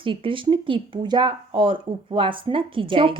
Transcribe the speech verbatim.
श्री कृष्ण की पूजा और उपासना की जाएगी।